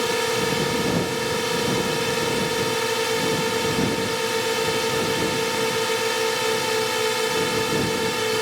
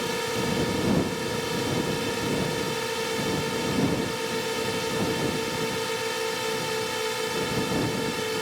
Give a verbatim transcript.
(no speech)